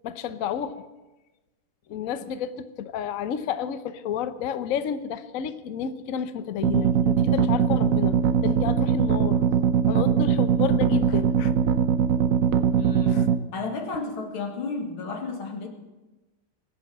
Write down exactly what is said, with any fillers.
ما تشجعوها. الناس بجد بتبقى عنيفه قوي في الحوار ده، ولازم تدخلك ان انت كده مش متدينه، انت كده مش عارفه ربنا، ده انت هتروحي النار. انا ضد الحوار ده جدا. امم على فكرة انت فكرتوني بواحدة صاحبتي